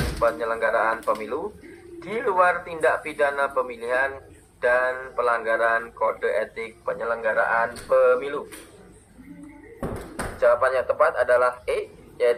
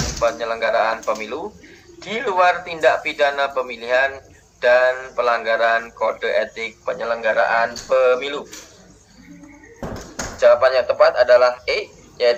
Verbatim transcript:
penyelenggaraan pemilu di luar tindak pidana pemilihan dan pelanggaran kode etik penyelenggaraan pemilu. Jawaban yang tepat adalah E,